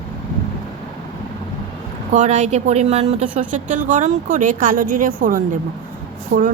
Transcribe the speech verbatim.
কড়াইতে পরিমাণ মতো সর্ষের তেল গরম করে কালো জিরে ফোড়ন দেব। ফোড়ন